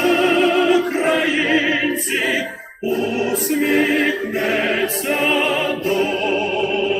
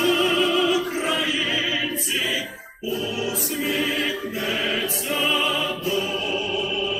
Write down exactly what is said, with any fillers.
Українці, усміхнеться до